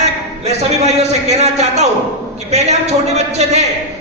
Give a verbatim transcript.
मैं सभी भाइयों से कहना चाहता हूं कि पहले हम छोटे बच्चे थे,